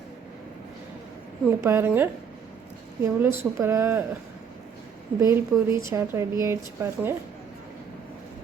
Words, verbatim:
இங்கே பாருங்கள் எவ்வளோ சூப்பராக பேல்பூரி சாட் ரெடி ஆகிடுச்சு பாருங்கள்.